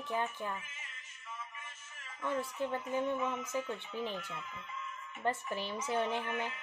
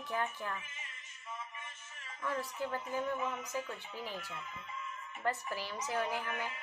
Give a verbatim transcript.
क्या क्या, और उसके बदले में वो हमसे कुछ भी नहीं चाहते, बस प्रेम से उन्हें हमें